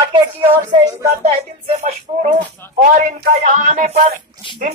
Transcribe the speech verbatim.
की ओर से इनका तहे दिल से मशकूर हूँ और इनका यहाँ आने पर